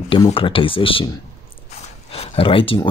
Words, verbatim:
democratization, writing on